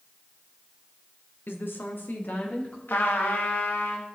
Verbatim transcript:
Is the song C Diamond?